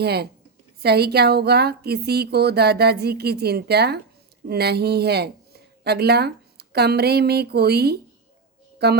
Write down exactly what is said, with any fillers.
है। सही क्या होगा? किसी को दादाजी की चिंता नहीं है। अगला, कमरे में कोई कम